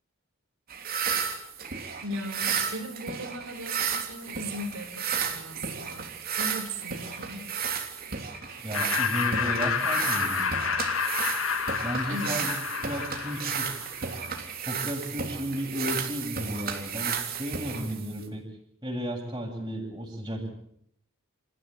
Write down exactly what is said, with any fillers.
Ya benim bu aralar gerçekten bizim de aslında. Sen ne düşünüyorsun? Ya sizin de yapar. Bence sadece kulaklıkın için fotoğrafın için bir üretim gibi ya. Ben sevmiyorum bizleri pek. Hele yaz tatili, o sıcak